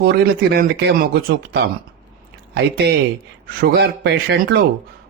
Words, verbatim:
పూరీలు తినేందుకే మొగ్గు చూపుతాం. అయితే షుగర్ పేషెంట్లు